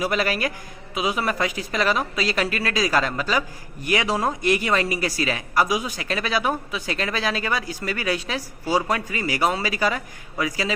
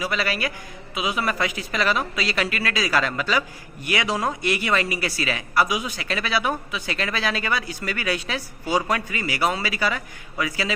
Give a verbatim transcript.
पे लगाएंगे तो दोस्तों मैं फर्स्ट इस पे लगाता हूँ तो ये कंटिन्यूटी दिखा रहा है, मतलब ये दोनों एक ही वाइंडिंग के सिरे हैं। अब दोस्तों सेकंड पे जाता हूँ तो सेकंड पे जाने के बाद इसमें भी resistance four point three mega ohm में दिखा रहा है और इसके अंदर